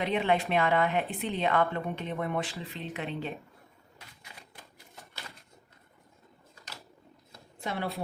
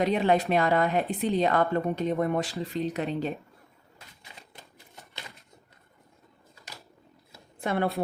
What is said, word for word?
Career life में आ रहा है, इसीलिए आप लोगों के लिए वो इमोशनल फील करेंगे। Seven of